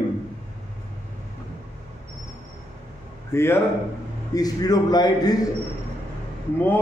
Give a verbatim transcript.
Here speed of light is more